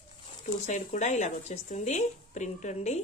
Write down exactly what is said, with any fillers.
Two side కూడా ఇలాగ వచ్చేస్తుంది ప్రింట్ అండి.